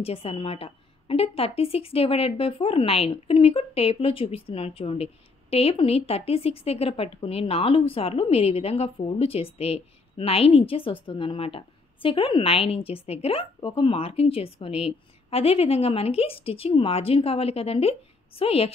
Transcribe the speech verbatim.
Inches అనమాట. అంటే thirty six divided by four nine. ఇక్కడ మీకు టేప్లో చూపిస్తున్నాను చూడండి. టేప్ని థర్టీ సిక్స్ దగ్గర పట్టుకుని నాలుగు సార్లు మీరు ఈ విధంగా ఫోల్డ్ చేస్తే నైన్ ఇంచెస్ వస్తుందన్నమాట. సో ఇక్కడ నైన్ ఇంచెస్ దగ్గర ఒక మార్కింగ్ చేసుకొని, అదేవిధంగా మనకి స్టిచ్చింగ్ మార్జిన్ కావాలి కదండి. సో